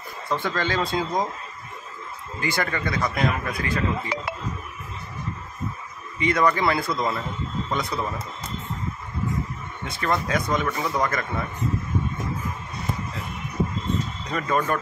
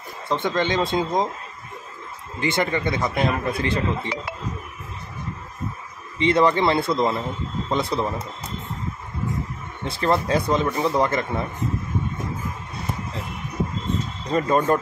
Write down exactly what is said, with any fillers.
सबसे पहले मशीन को रीसेट करके दिखाते हैं हम कैसे रीसेट होती है। पी दबा के माइनस को दबाना है, प्लस को दबाना है। इसके बाद एस वाले बटन को दबा के रखना है। इसमें डॉट डॉट